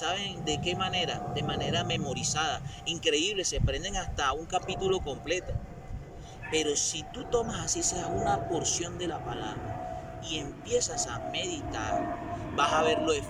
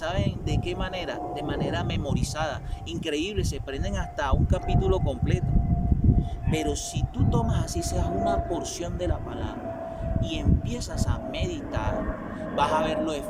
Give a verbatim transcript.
¿Saben de qué manera? De manera memorizada. Increíble, se prenden hasta un capítulo completo. Pero si tú tomas así sea una porción de la palabra y empiezas a meditar, vas a ver los efectos.